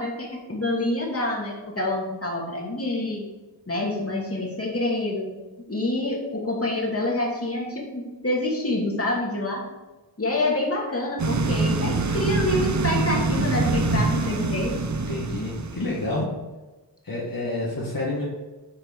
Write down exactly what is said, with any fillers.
Foi porque aquilo ali ia dar, né? Porque ela não contava pra ninguém, né? Eles mantinham em segredo. E o companheiro dela já tinha, tipo, desistido, sabe? De lá. E aí é bem bacana, porque né, cria ali uma expectativa daquele carro três D. Entendi. Que legal. É, é, essa série me